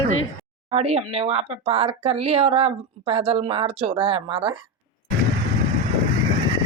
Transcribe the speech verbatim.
जी गाड़ी हमने वहाँ पे पार्क कर ली और अब पैदल मार्च हो रहा है हमारा।